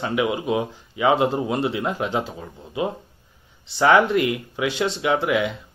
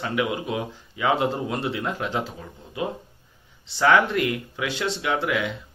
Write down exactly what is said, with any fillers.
ಸಂಡೇವರೆಗೂ ಯಾವುದಾದ್ರೂ ಒಂದು ದಿನ ರಜಾ ತಗೊಳ್ಬೋದು. ಸ್ಯಾಲ್ರಿ ಫ್ರೆಷರ್ಸ್ಗಾದರೆ